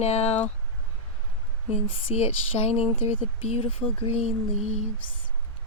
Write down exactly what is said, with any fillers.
Now you can see it shining through the beautiful green leaves.